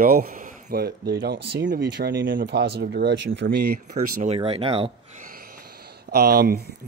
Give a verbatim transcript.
go, but they don't seem to be trending in a positive direction for me personally right now. Um,